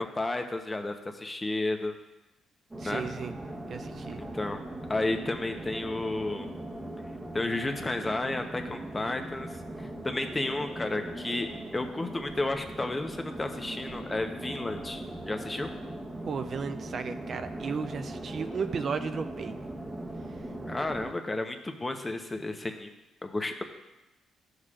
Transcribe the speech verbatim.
Python você já deve ter assistido, né? Sim, sim, já assisti. Então, aí também tem o... Tem o Jujutsu Kaisen, Attack on Titans. Também tem um, cara, que eu curto muito, eu acho que talvez você não tenha assistindo, é Vinland. Já assistiu? Pô, Vinland Saga, cara, eu já assisti um episódio e dropei. Caramba, cara, é muito bom esse, esse, esse anime. Eu gostei.